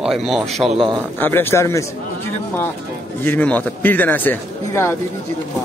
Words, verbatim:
Ay maşallah. Əbrəşlərimiz? iyirmi manat. iyirmi manat. Bir dənəsi? Bir dənə, bir iyirmi manat.